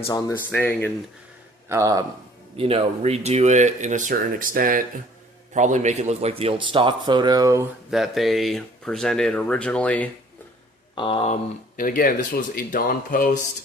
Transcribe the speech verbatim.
on this thing and, um, you know, redo it in a certain extent. Probably make it look like the old stock photo that they presented originally. Um, and again, this was a Dawn post.